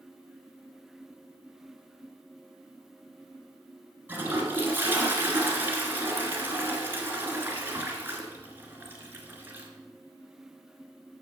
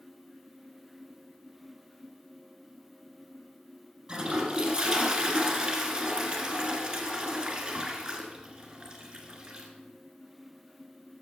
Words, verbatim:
(no speech)